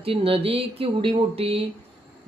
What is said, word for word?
ती नदी केवढी मोठी,